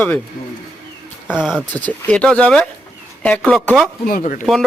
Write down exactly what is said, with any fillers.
হবে। আচ্ছা আচ্ছা, এটাও যাবে এক লক্ষ পনেরো